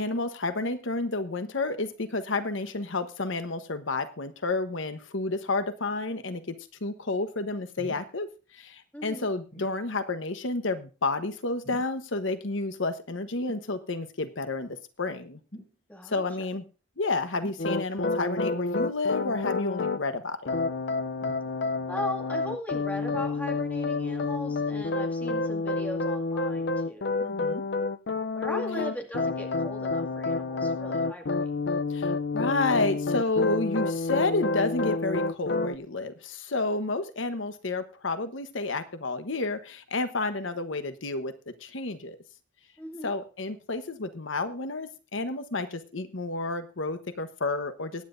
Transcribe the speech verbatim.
Animals hibernate during the winter is because hibernation helps some animals survive winter when food is hard to find and it gets too cold for them to stay Mhm, active. And mhm, so mhm, during hibernation, their body slows mhm. down so they can use less energy until things get better in the spring. So, I Gotcha. mean, yeah, have you seen animals hibernate where you live or have you only read about it? Well, I've only read about hibernating animals and I've seen some videos online too. Hmm. Where I live, Okay. it doesn't get cold enough for animals to really hibernate. Right. So you said it doesn't get very cold where you live. So most animals there probably stay active all year and find another way to deal with the changes. Mhm. So in places with mild winters, animals might just eat more, grow thicker fur, or just